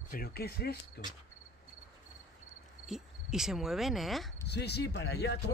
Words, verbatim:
¿Pero qué es esto? Y, y se mueven, ¿eh? Sí, sí, para allá.